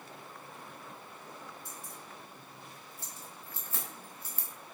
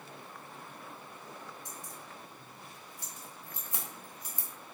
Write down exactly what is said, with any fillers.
(no speech)